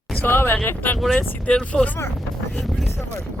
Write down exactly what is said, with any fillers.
সব এক একটা করে শীতের পোশাক।